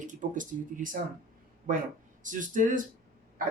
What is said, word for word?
equipo que estoy utilizando. Bueno, si ustedes